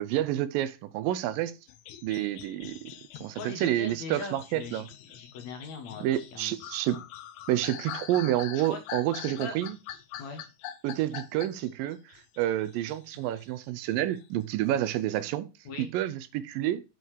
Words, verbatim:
via des E T F. Donc en gros, ça reste des, des comment ça s'appelle, ouais, les, les stocks market là. J'y connais rien moi. Mais je sais, mais je sais plus trop, mais en gros, en gros, ce que j'ai compris, ouais. E T F Bitcoin, c'est que euh, des gens qui sont dans la finance traditionnelle, donc qui de base achètent des actions, oui. ils peuvent spéculer